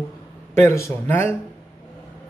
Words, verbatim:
personal